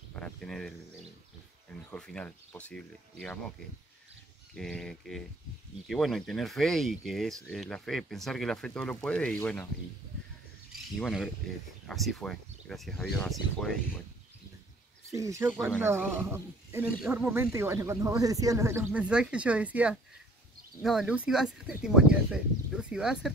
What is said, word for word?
para tener el, el, el mejor final posible, digamos, que, que, que, y que bueno, y tener fe, y que es, es la fe, pensar que la fe todo lo puede, y bueno, y, y bueno, eh, así fue, gracias a Dios así fue, y bueno. Sí, yo cuando, bueno, en el peor momento, y bueno, cuando vos decías lo de los mensajes, yo decía, no, Lucy va a ser testimonio de fe, Lucy va a ser